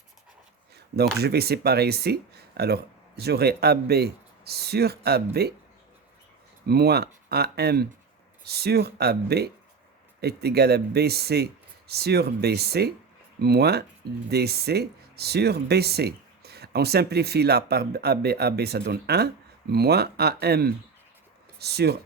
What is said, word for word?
Donc, je vais séparer ici. Alors, j'aurai A B sur A B moins A M sur A B est égal à B C sur B C moins D C sur B C. On simplifie là par A B, A B, ça donne un, moins A M sur